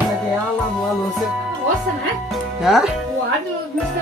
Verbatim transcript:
يلا والله ها؟